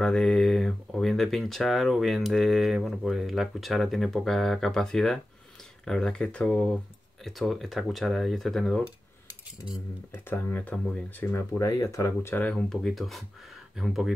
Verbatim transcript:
de, o bien de pinchar o bien de, bueno, pues la cuchara tiene poca capacidad. La verdad es que esto, esto esta cuchara y este tenedor mmm, están, están muy bien. Si me apuráis, hasta la cuchara es un poquito, es un poquito